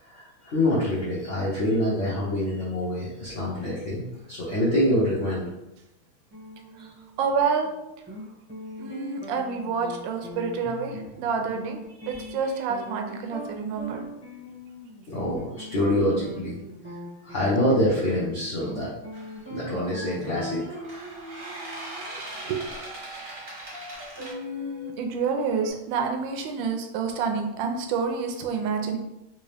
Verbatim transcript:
Not really. I feel like I have been in a movie slump lately. So anything you would recommend? Oh well, mm, I rewatched uh, Spirited Away the other day. It's just as magical as I remember. Oh, Studio Ghibli. I know their films, so that that one is a classic. Mm, it really is. The animation is uh, stunning and the story is so imagine.